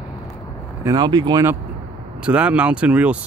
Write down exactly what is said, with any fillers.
And I'll be going up to that mountain real soon.